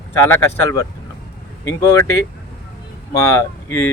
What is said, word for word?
చాలా కష్టాలు పడుతున్నాం. ఇంకొకటి మా ఈ